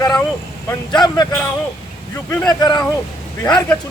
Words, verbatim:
करा हूँ, पंजाब में करा हूँ, यूपी में करा हूँ, बिहार के